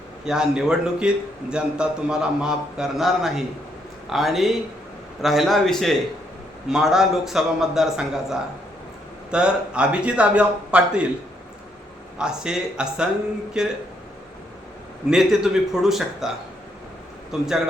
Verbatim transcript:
या निवडणुकीत जनता तुम्हाला माफ करणार नाही। आणि राहिला विषय माढा लोकसभा मतदारसंघाचा, तर अभिजित आबा पाटील असे असंख्य नेते तुम्ही फोडू शकता। तुमच्याकडे